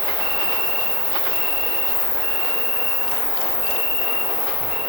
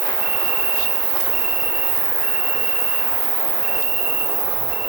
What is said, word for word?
(no speech)